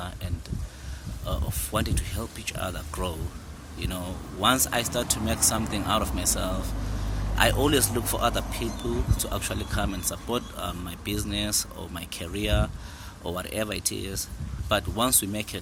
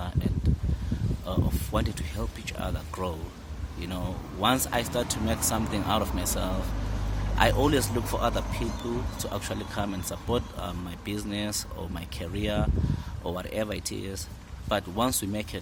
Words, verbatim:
and uh, of wanting to help each other grow. You know, once I start to make something out of myself, I always look for other people to actually come and support um, my business or my career or whatever it is. But once we make it